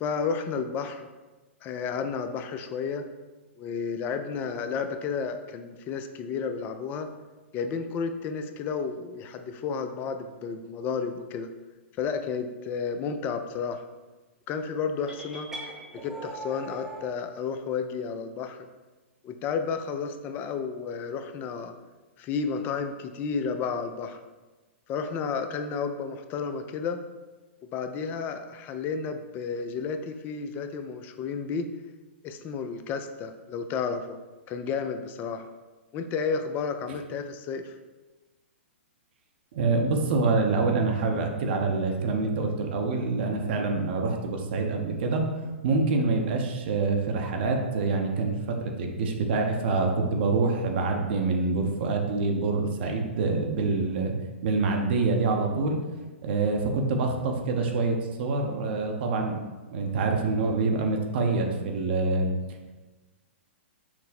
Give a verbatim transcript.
فرُحنا البحر، آآ قعدنا على البحر شوية، ولعبنا لعبة كده كان في ناس كبيرة بيلعبوها، جايبين كرة تنس كده ويحدفوها لبعض بمضارب وكده، فلأ كانت آه، ممتعة بصراحة. وكان في برضه أحصنة، ركبت حصان قعدت أروح وآجي على البحر. وأنت عارف بقى خلصنا بقى ورحنا في مطاعم كتيرة بقى على البحر، فرحنا أكلنا وجبة محترمة كده، وبعديها حلينا بجيلاتي، في جيلاتي هم مشهورين بيه اسمه الكاستا لو تعرفه، كان جامد بصراحة. وانت ايه اخبارك، عملت ايه في الصيف؟ آه، بص، هو الأول أنا حابب أكد على الكلام اللي أنت قلته الأول. أنا فعلا رحت بورسعيد قبل كده. ممكن ما يبقاش آه، في رحلات، يعني كان في فترة الجيش بتاعي، فكنت بروح بعدي من بور فؤاد لبورسعيد بال بالمعدية دي على طول. آه، فكنت بخطف كده شوية صور. آه، طبعا أنت عارف إن هو بيبقى متقيد في ال